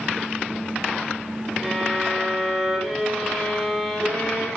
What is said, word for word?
(no speech)